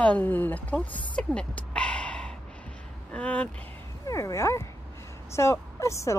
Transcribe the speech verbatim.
a little signet. And here we are. So this little